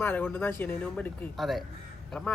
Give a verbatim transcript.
മഴ കൊണ്ട് നശീനതിന് മുമ്പ് എടുക്ക്. അതെ